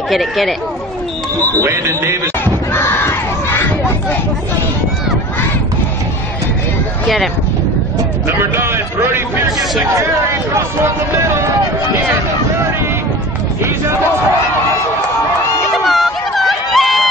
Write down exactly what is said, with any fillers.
Get it, get it. Landon Davis. Get him. Number nine, Brody Fear gets the carry. Cross up the middle. He's at the thirty. He's at the